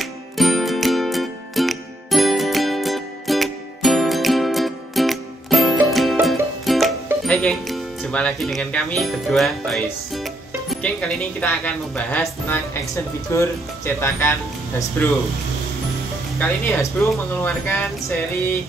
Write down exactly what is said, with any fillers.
Hai geng, jumpa lagi dengan kami berdua Toys. Geng, kali ini kita akan membahas tentang action figure cetakan Hasbro. Kali ini Hasbro mengeluarkan seri